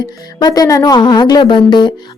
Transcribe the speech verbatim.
ಮತ್ತೆ ನಾನು ಆಗಲೇ ಬಂದೆ,